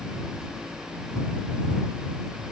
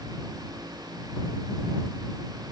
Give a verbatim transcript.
(no speech)